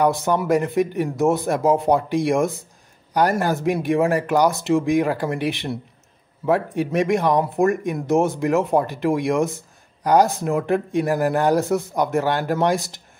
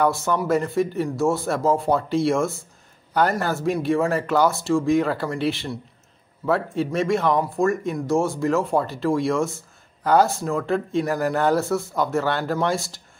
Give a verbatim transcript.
have some benefit in those above forty years and has been given a class two B recommendation, but it may be harmful in those below forty-two years as noted in an analysis of the randomized